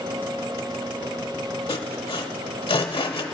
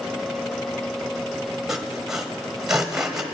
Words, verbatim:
(no speech)